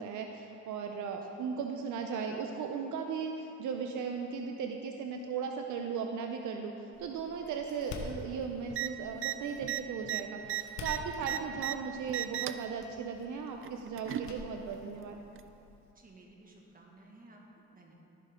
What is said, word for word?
है और अ, उनको भी सुना जाए, उसको उनका भी जो विषय है, उनके भी तरीके से मैं थोड़ा-सा कर लूँ, अपना भी कर लूँ, तो दोनों ही तरह से अ, ये महसूस अ, मतलब सही तरीके से हो जाएगा। तो आपके सारे सुझाव मुझे बहुत ज़्यादा अच्छे लगे हैं, आपके सुझाव के लिए बहुत-बहुत धन्यवाद। जी, मेरी भी शुभकामनाएँ हैं आपको। धन्यवाद।